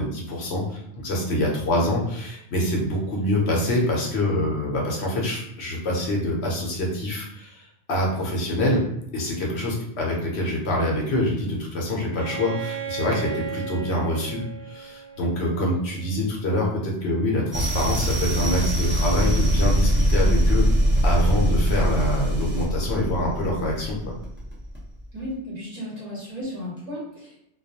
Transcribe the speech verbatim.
dix pour cent. Donc ça, c'était il y a trois ans, mais c'est beaucoup mieux passé parce que, heu, bah, parce qu'en fait, je je passais de associatif à professionnel et c'est quelque chose avec lequel j'ai parlé avec eux. J'ai dit: «De toute façon, j'ai pas le choix». C'est vrai que ça a été plutôt bien reçu. Donc, heu, comme tu disais tout à l'heure, peut-être que oui, la transparence, ça peut être un axe de travail, de bien discuter avec eux avant de faire la l'augmentation et voir un peu leur réaction, quoi. Oui, et puis je tiens à te rassurer sur un point,